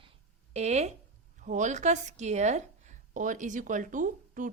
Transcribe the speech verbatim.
ए whole का square और is equal to to